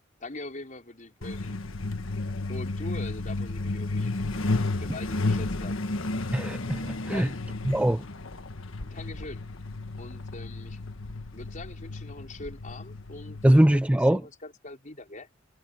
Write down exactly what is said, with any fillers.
Danke auf jeden Fall für die Korrektur, also da muss ich mich irgendwie gewaltig geschätzt haben. Oh. Dankeschön. Und ähm, ich würde sagen, ich wünsche dir noch einen schönen Abend und das wünsche ich dir auch. Wir sehen uns ganz bald wieder, gell?